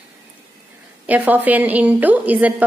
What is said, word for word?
f of n into z power